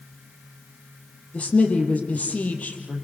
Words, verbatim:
The smithy was besieged for